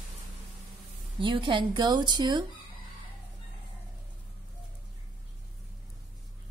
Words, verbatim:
You can go to